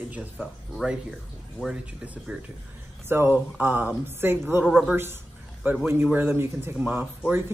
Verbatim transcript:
it just fell right here. Where did you disappear to? So um, save the little rubbers, but when you wear them, you can take them off, or you can